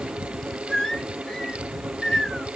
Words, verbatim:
(no speech)